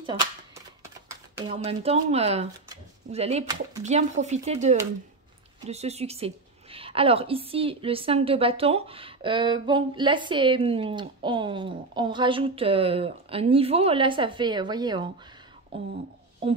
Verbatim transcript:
Et en même temps, euh, vous allez pro bien profiter de, de ce succès. Alors ici, le cinq de bâton. Euh, bon, là, c'est on, on rajoute euh, un niveau. Là, ça fait, vous voyez, on, on, on